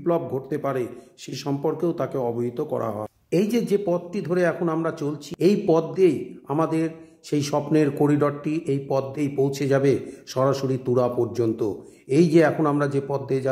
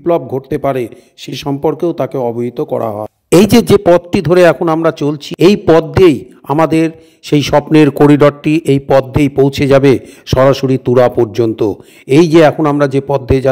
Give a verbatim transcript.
বিপ্লব ঘটতে পারে সে সম্পর্কেও তাকে অবহিত করা হয়। এই যে যে পথটি ধরে এখন আমরা চলছি, এই পথ দিয়েই আমাদের সেই স্বপ্নের করিডরটি এই পথ দিয়েই পৌঁছে যাবে সরাসরি তুরা পর্যন্ত। এই যে এখন আমরা যে পথ দিয়ে